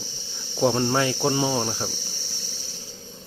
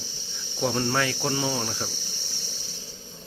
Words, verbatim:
กว่ามันไหม้ก้นหม้อนะครับ